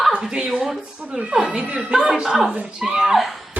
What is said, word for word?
Bir de yoğurt budur. Nedir? Ne seçtiniz için ya?